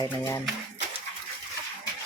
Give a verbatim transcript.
na yan.